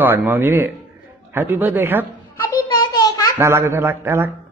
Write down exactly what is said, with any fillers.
ก่อนวันนี้นี่ Happy Birthday ครับ Happy Birthday ครับน่ารักเลยน่ารักน่ารัก